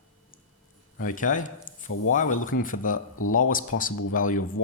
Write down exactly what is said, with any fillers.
Okay, for y we're looking for the lowest possible value of